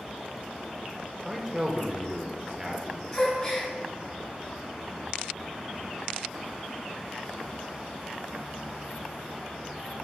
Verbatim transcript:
I killed him to use this cat.